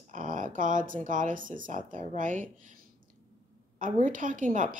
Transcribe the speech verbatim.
uh, gods and goddesses out there, right? Uh, we're talking about